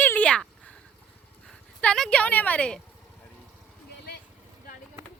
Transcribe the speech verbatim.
लिया तनुक घेऊन ये मारे